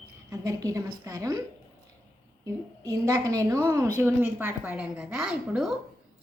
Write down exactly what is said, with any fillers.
అందరికీ నమస్కారం. ఇందాక నేను శివుని మీద పాట పాడాను కదా, ఇప్పుడు